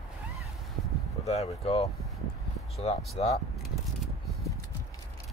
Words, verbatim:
But there we go. So that's that.